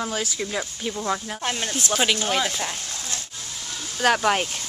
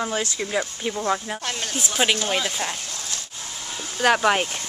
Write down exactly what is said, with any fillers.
Mom really screamed at people walking out. He's putting away the fat. That bike.